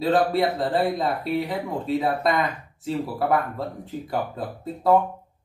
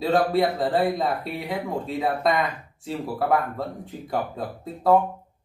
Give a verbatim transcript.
Điều đặc biệt ở đây là khi hết một gi-data, sim của các bạn vẫn truy cập được TikTok.